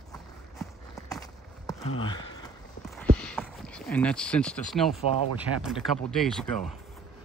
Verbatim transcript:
Uh, and that's since the snowfall, which happened a couple days ago.